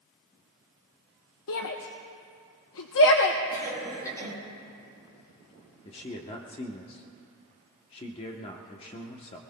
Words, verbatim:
Damn it! Damn it! If she had not seen this, she dared not have shown herself